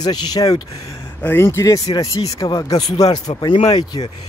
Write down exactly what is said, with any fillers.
Защищают интересы российского государства, понимаете?